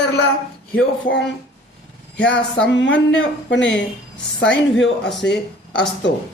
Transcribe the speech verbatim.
हे फॉर्म ह्या सामान्यपणे साइन वेव्ह असे असतो.